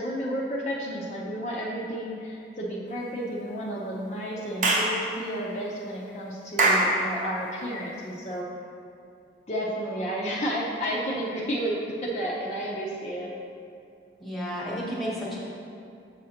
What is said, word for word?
We're we're perfectionists, like, we want everything to be perfect, and we wanna look nice, and always be our best when it comes to, you know, our appearance, and so, definitely, I I I can agree with that, and I understand. Yeah, I think you make such